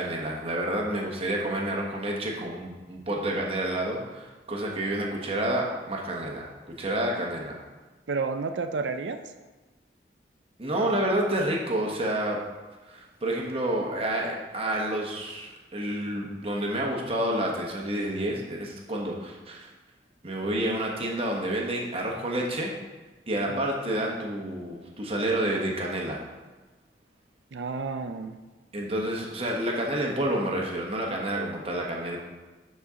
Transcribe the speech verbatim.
Elena, la verdad me gustaría comerme arroz con leche con un, un pote de canela al lado, cosa que yo una cucharada más canela, cucharada canela. Pero ¿no te atorarías? No, la verdad es rico, o sea, por ejemplo, a, a los, el- donde me ha gustado la atención diez de diez es cuando me voy a una tienda donde venden arroz con leche y a la par te dan tu, tu salero de, de canela. Ah, Entonces, o sea, la canela en polvo me refiero, no la canela como tal, la canela.